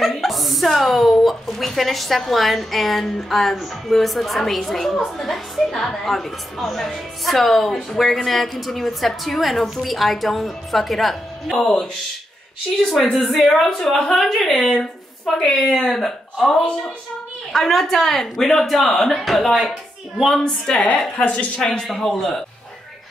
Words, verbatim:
So we finished step one, and um, Lewis looks amazing, obviously. So we're gonna continue with step two, and hopefully I don't fuck it up. Oh, sh she just went to zero to a hundred and fucking oh. I'm not done. We're not done, but like one step has just changed the whole look.